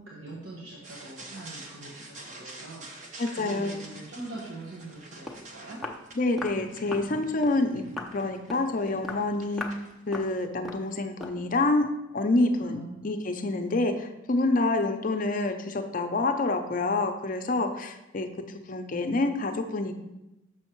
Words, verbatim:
그 용돈 주셨다고 하는 분이 계셨거든요. 맞아요. 좀 더 좋은 선생님이 있을까요? 네네, 제 삼촌, 그러니까 저희 어머니 그 남동생분이랑 언니분이 계시는데 두 분 다 용돈을 주셨다고 하더라고요. 그래서 네, 그 두 분께는 가족분이